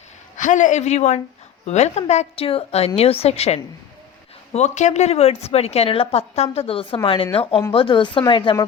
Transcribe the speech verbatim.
Hello everyone, welcome back to a new section. Vocabulary words പഠിക്കാനുള്ള പത്താമത്തെ ദിവസമാണിന്ന്. ഒമ്പത് ദിവസമായിട്ട് നമ്മൾ